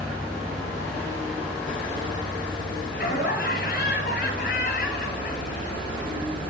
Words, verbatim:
(no speech)